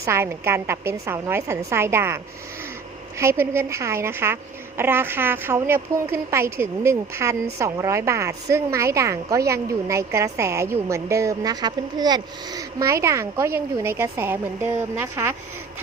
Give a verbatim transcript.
ทรายเหมือนกันแต่เป็นสาวน้อยสันทรายด่างให้เพื่อนๆทายนะคะราคาเขาเนี่ยพุ่งขึ้นไปถึง หนึ่งพันสองร้อย บาทซึ่งไม้ด่างก็ยังอยู่ในกระแสอยู่เหมือนเดิมนะคะเพื่อนๆไม้ด่างก็ยังอยู่ในกระแสเหมือนเดิมนะคะ